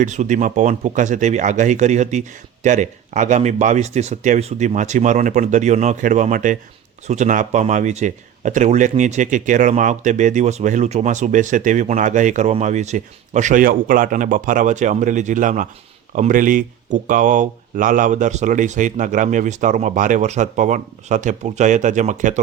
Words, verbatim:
સુધીમાં પવન ફૂંકાશે તેવી આગાહી કરી હતી। ત્યારે આગામી બાવીસથી સત્યાવીસ સુધી માછીમારોને પણ દરિયો ન ખેડવા માટે સૂચના આપવામાં આવી છે। અત્રે ઉલ્લેખનીય છે કે કેરળમાં આ વખતે બે દિવસ વહેલું ચોમાસું બેસશે તેવી પણ આગાહી કરવામાં આવી છે। અસહ્ય ઉકળાટ અને બફારા વચ્ચે અમરેલી જિલ્લાના અમરેલી, કુકાવાવ, લાલાવદર, સલડી સહિતના ગ્રામ્ય વિસ્તારોમાં ભારે વરસાદ પવન સાથે પૂંચાઈ હતા, જેમાં ખેતરો